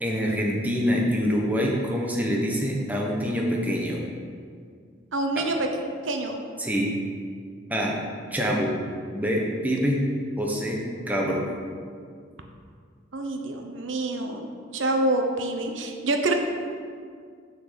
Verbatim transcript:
En Argentina y Uruguay, ¿cómo se le dice a un niño pequeño? A un niño pequeño. Sí. A, chavo. B, pibe. O C, cabro. Ay, Dios mío. Chavo, pibe. Yo creo